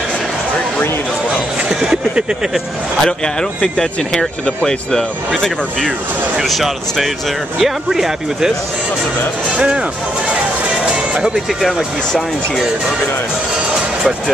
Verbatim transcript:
Very green as well. I don't. Yeah, I don't think that's inherent to the place, though. What do you think of our view? Get a shot of the stage there. Yeah, I'm pretty happy with this. It's not so bad. I don't know. I hope they take down like these signs here. That would be nice. But. Uh,